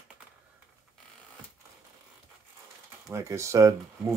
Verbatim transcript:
Like I said, move